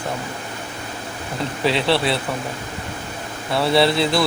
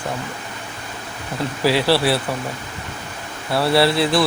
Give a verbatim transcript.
അവൻ്റെ പേരറിയാത്തതുകൊണ്ടാണ് ഞാൻ വിചാരിച്ചു ഇത്